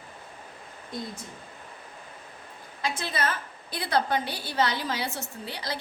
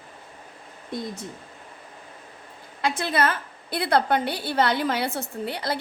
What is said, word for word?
TG. యాక్చువల్గా ఇది తప్పండి, ఈ వాల్యూ మైనస్ వస్తుంది. అలాగే